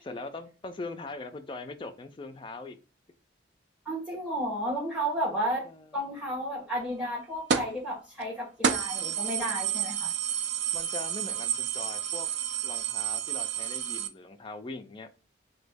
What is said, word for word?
เสร็จแล้วต้องต้องซื้อรองเท้าอีกนะคุณจอยไม่จบยังซื้อรองเท้าอีกอ้าวจริงเหรอรองเท้าแบบว่าใช่รองเท้าแบบอาดิดาสทั่วไปที่แบบใช้กับกีฬาอย่างนี้ก็ไม่ได้ใช่ไหมคะมันจะไม่เหมือนกันคุณจอยพวกรองเท้าที่เราใช้ในยิมหรือรองเท้าวิ่งเงี้ย